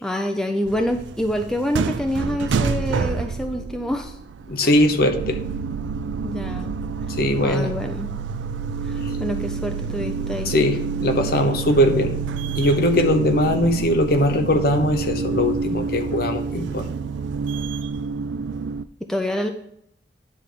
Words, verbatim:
Ay, ya, y bueno, igual que bueno que tenías a ese, a ese último. Sí, suerte. Ya. Sí, Ay, bueno. bueno. Bueno, qué suerte tuviste ahí. Sí, la pasábamos súper bien. Y yo creo que donde más nos hicimos, lo que más recordamos es eso, lo último, que jugamos ping-pong. Y todavía era el